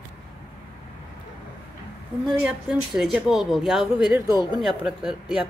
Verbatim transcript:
Bunları yaptığım sürece bol bol yavru verir, dolgun yapraklar yap